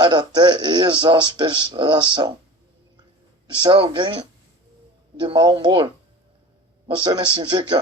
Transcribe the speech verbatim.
até exasperação. Se alguém de mau humor, mostrando significa